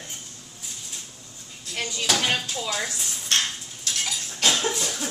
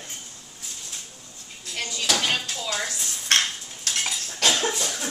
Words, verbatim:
And you can, of course,